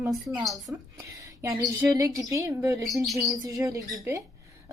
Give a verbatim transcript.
olması lazım. Yani jöle gibi, böyle bildiğiniz jöle gibi